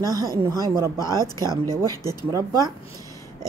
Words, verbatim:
معناها انه هاي مربعات كاملة، وحدة مربع